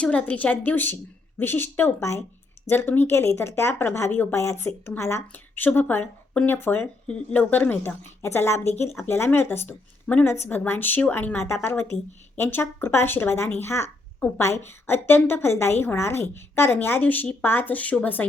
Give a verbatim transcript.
शिवरात्रीच्या दिवशी विशिष्ट उपाय जर तुम्ही केले तर त्या प्रभावी उपायाचे तुम्हाला शुभफळ पुण्यफळ लवकर मिळतं, याचा लाभ देखील आपल्याला मिळत असतो. म्हणूनच भगवान शिव आणि माता पार्वती यांच्या कृपाशीर्वादाने हा उपाय अत्यंत फलदायी होणार आहे. कारण या दिवशी पाच शुभ